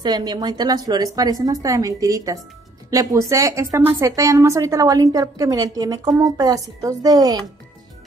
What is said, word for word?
Se ven bien bonitas las flores, parecen hasta de mentiritas. Le puse esta maceta, ya nomás ahorita la voy a limpiar porque miren, tiene como pedacitos de,